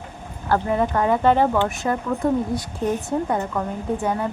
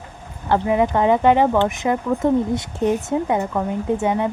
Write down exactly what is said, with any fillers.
আপনারা কারা কারা বর্ষার প্রথম ইলিশ খেয়েছেন তারা কমেন্টে জানাবেন।